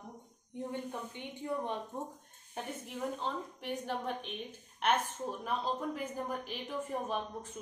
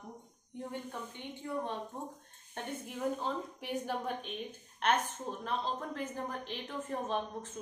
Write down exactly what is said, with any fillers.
you will complete your workbook that is given on page number eight as shown. Now open page number eight of your workbook.